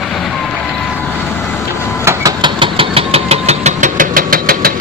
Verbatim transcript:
(no speech)